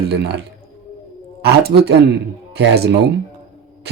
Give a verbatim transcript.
ልናል። አጥብቀን ከያዝነውም